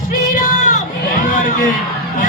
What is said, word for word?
Sriram